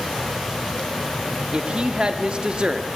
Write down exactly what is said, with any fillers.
If he had his dessert,